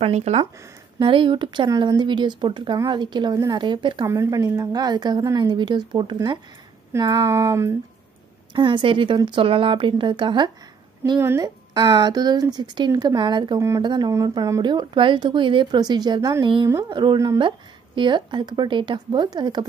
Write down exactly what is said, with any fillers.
பண்ணிக்கலாம். நிறைய யூடியூப் சேனலில் வந்து வீடியோஸ் போட்டிருக்காங்க. அது கீழே வந்து நிறைய பேர் கமெண்ட் பண்ணியிருந்தாங்க. அதுக்காக தான் நான் இந்த வீடியோஸ் போட்டிருந்தேன். நான் சரி இது வந்து சொல்லலாம் அப்படின்றதுக்காக. நீங்கள் வந்து டூ தௌசண்ட் சிக்ஸ்டீனுக்கு மேலே இருக்கவங்க மட்டும் தான் டவுன்லோட் பண்ண முடியும். டுவெல்த்துக்கும் இதே ப்ரொசீஜர் தான். நேமு, ரோல் நம்பர், இயர், அதுக்கப்புறம் டேட் ஆஃப் பர்த், அதுக்கப்புறம்